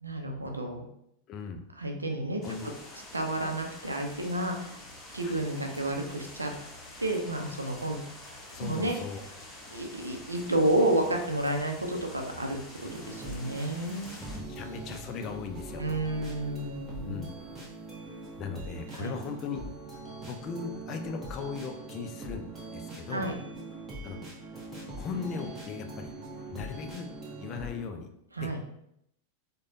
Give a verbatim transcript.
なるほど。うん。相手にね、ちょっと伝わらなくて、相手が気分だけ悪くしちゃって、まあそのほんそのね、そうそう。い意図を分かってもらえないこととかがあるってことですよね。いや、めっちゃそれが多いんですよ。うーうん。なので、これは本当に僕、相手の顔色気にするんですけど、あのはい。本音をやっぱりなるべく言わないように。はで、い。